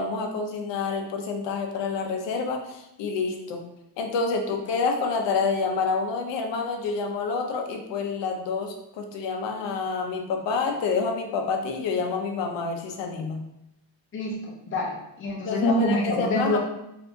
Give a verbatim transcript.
Vamos a consignar el porcentaje para la reserva y listo. Entonces tú quedas con la tarea de llamar a uno de mis hermanos, yo llamo al otro y pues las dos, pues tú llamas a mi papá, te dejo a mi papá a ti y yo llamo a mi mamá a ver si se anima. Listo, dale. Y entonces Entonces nos apenas que comunicamos de sepas, nuevo.